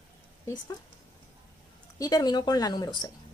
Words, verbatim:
¿Listo? Y termino con la número seis.